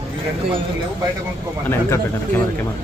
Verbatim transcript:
రెండు మందులు లేవు, బయట కొనుక్కోమని.